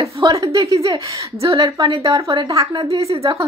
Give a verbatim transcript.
পরে দেখি যে জলের পানি দেওয়ার পরে ঢাকনা দিয়েছি, যখন